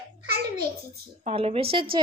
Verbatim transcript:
ভালোবেসেছি ভালোবেসেছে